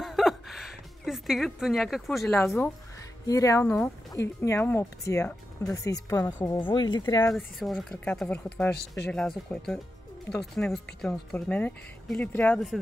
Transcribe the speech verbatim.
и стигат до някакво желязо и реално и нямам опция да се изпъна хубаво или трябва да си сложа краката върху това желязо, което е доста невъзпитано според мен, или трябва да се